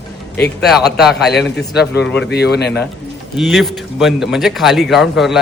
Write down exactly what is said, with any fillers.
एक तर आता खाली आणि तिसऱ्या फ्लोअरवरती येऊन आहे ना लिफ्ट बंद, म्हणजे खाली ग्राउंड फ्लोअरला